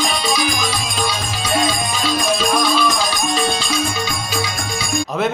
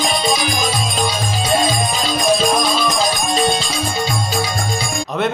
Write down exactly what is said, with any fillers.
હવે